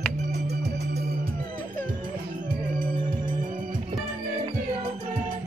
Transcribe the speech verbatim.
(no speech)